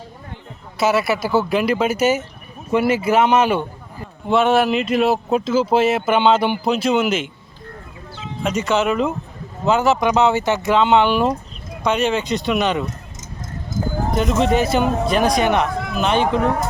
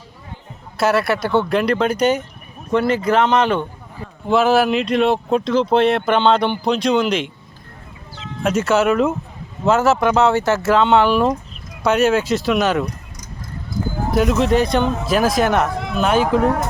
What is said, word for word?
కరకట్టకు గండి పడితే కొన్ని గ్రామాలు వరద నీటిలో కొట్టుకుపోయే ప్రమాదం పొంచి ఉంది. అధికారులు వరద ప్రభావిత గ్రామాలను పర్యవేక్షిస్తున్నారు. తెలుగుదేశం జనసేన నాయకులు